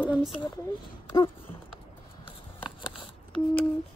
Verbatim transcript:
Let me see what it is. Oh. Mm.